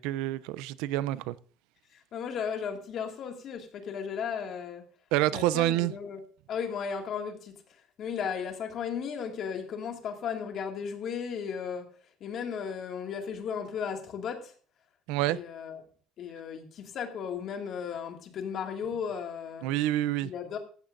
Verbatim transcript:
que quand j'étais gamin, quoi. Bah, moi, j'ai ouais, j'ai un petit garçon aussi, je sais pas quel âge elle a. euh, Elle a La trois ans et tienne, demi. euh, ah oui, bon, elle est encore un peu petite. Nous, il a, il a cinq ans et demi, donc euh, il commence parfois à nous regarder jouer et, euh, et même euh, on lui a fait jouer un peu à Astrobot et, Ouais. euh, et euh, il kiffe ça quoi. Ou même euh, un petit peu de Mario, euh, Oui, oui, il oui. adore.